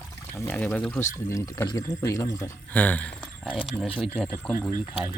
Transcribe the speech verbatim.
আমি আগে ভাগে প্রস্তুতি নিতে কালকে তো করিলাম স্যার হ্যাঁ আমরা সইতে এতক্ষণ বই খাই